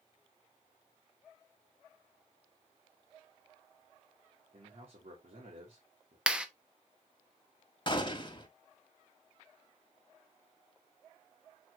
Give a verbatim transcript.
in the House of Representatives.